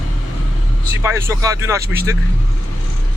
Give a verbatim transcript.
Sipahi Sokağı dün açmıştık.